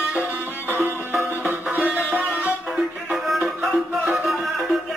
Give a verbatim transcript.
(no speech)